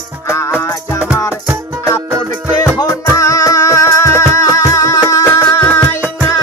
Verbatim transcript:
আজ আমার আপন কেহ নাই।